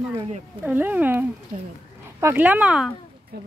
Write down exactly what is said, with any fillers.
Öyle mi? Evet. Baklama.